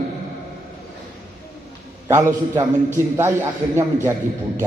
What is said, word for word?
Kalau sudah mencintai akhirnya menjadi budak.